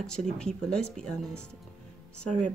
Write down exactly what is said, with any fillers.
actually people, let's be honest. Sorry